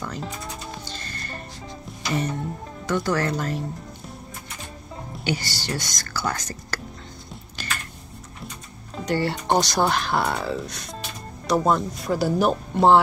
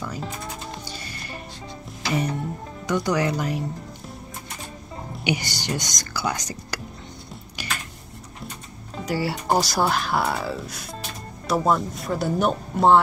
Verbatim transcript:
fine. And Toto Airline is just classic. They also have the one for the Note Mod